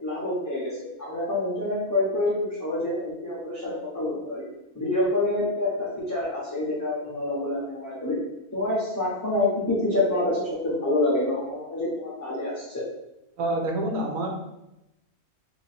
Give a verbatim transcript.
লাভও পেয়ে গেছে। আমরা এখন ইন্টারনেট ক্রয় করে খুব সহজে একে অপরের সাথে কথা বলতে পারি। ভিডিও কলিং এর একটা ফিচার আছে যেটা ভালো বলে আমি মনে করি। তোমার স্মার্টফোনে কি কি ফিচার তোমার কাছে সবচেয়ে ভালো লাগে বা মনে হয় যে তোমার কাজে আসছে? দেখো বন্ধু, আমার